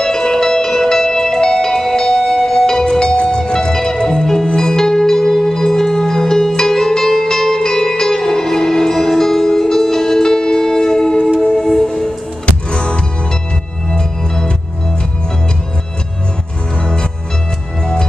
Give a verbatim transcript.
(no speech)